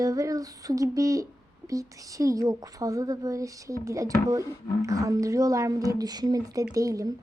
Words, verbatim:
Laveralı su gibi bir dışı yok. Fazla da böyle şey değil. Acaba kandırıyorlar mı diye düşünmedi de değilim.